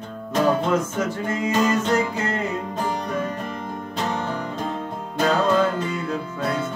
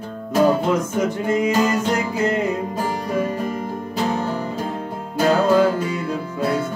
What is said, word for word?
Love was such an easy game to play. Now I need a place